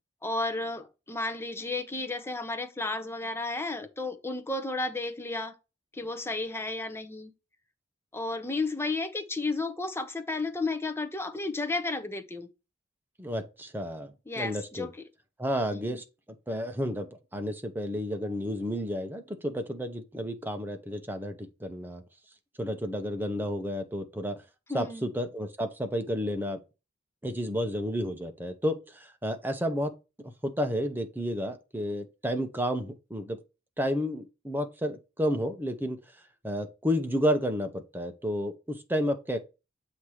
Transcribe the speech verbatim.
और मान लीजिए कि जैसे हमारे फ्लावर्स वगैरह हैं, तो उनको थोड़ा देख लिया कि वो सही है या नहीं। और मीन्स वही है कि चीज़ों को सबसे पहले तो मैं क्या करती हूँ, अपनी जगह पे रख देती हूँ। अच्छा, यस, जो अंडरस्टूड। कि हाँ, हुँ, गेस्ट प मतलब आने से पहले ही अगर न्यूज़ मिल जाएगा तो छोटा-छोटा जितना भी काम रहता है, जैसे चादर ठीक करना, छोटा-छोटा अगर गंदा हो गया तो थोड़ा हुँ, साफ-सुथर साफ-सफाई कर लेना, ये चीज़ बहुत ज़रूरी हो जाता है। तो अ, ऐसा बहुत होता है देखिएगा कि टाइम काम हो मतलब टाइम बहुत सर कम हो लेकिन अ, क्विक जुगाड़ करना पड़ता है, तो उस टाइम आप क्या